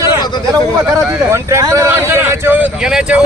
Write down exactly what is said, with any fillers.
contractor घेण्याचे